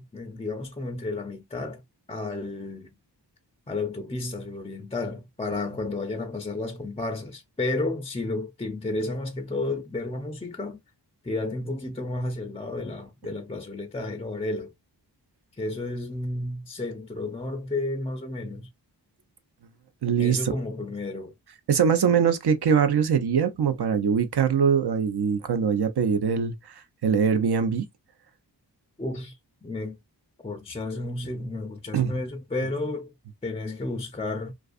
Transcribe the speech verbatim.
eh, digamos como entre la mitad al, a la autopista suroriental, para cuando vayan a pasar las comparsas. Pero si lo, te interesa más que todo ver la música, tírate un poquito más hacia el lado de la, de la plazoleta de Jairo Varela, que eso es mm, centro norte más o menos. Eso Listo. como primero. ¿Eso más o menos qué, qué barrio sería? Como para yo ubicarlo ahí cuando vaya a pedir el, el Airbnb. Uf, me corchas, no sé, me corchas con eso, pero tenés que buscar